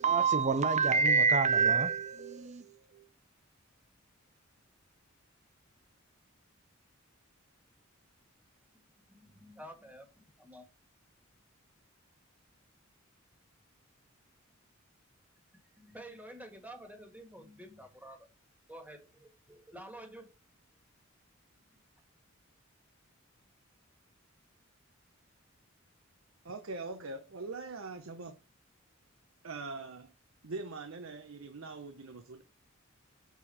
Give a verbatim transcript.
آسف والله جاني مكان الله. Hey, lo inda kita pada nanti mau tim campuran. Go ahead. Lalu aja. Okay, okay. والله يا شباب آه زي ما أنا يريبنا وجينا بسود